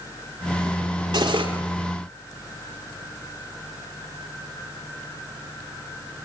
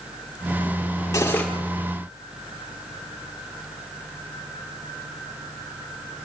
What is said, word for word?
(no speech)